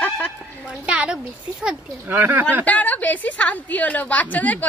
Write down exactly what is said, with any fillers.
মনটা আরো বেশি শান্তি হলো মনটা আরো বেশি শান্তি হলো বাচ্চাদের